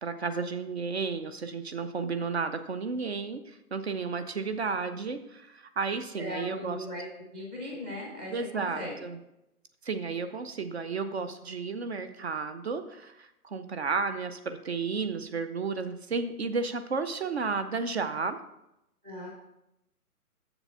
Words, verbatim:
pra casa de ninguém, ou se a gente não combinou nada com ninguém, não tem nenhuma atividade, aí sim, aí eu Criativo gosto mais livre, né, aí você consegue. exato. Sim, aí eu consigo. Aí eu gosto de ir no mercado, comprar, né, as proteínas, verduras, assim, e deixar porcionada já, Tá.